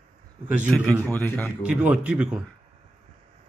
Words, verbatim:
Because you tipico, dica. Tipico, tipico.